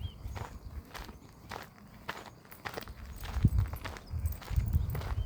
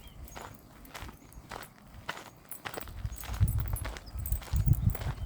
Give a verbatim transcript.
(no speech)